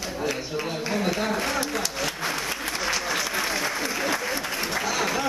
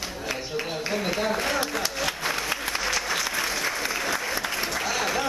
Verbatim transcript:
Son de tarde.